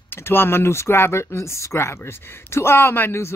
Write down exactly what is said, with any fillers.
To all my new subscribers, subscribers, to all my new